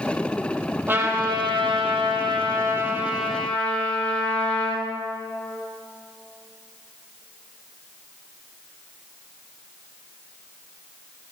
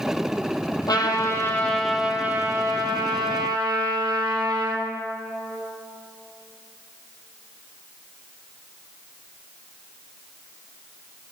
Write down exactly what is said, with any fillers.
(no speech)